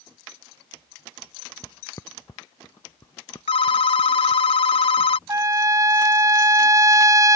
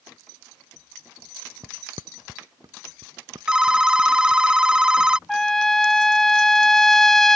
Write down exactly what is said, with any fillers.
(no speech)